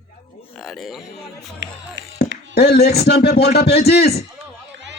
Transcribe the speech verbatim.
আরে এই লেগ স্টাম্পে বলটা পেয়েছিস?